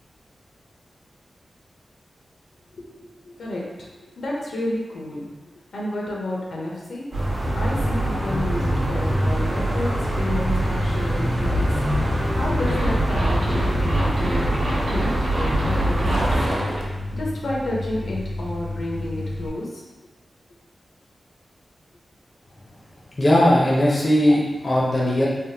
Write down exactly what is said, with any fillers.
Correct. That's really cool. And what about N F C? I see people use it for airports, payments, actual flights. How does that connect to just by touching it or bringing it close? Yeah, N F C or the near